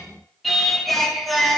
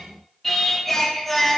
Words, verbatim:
(no speech)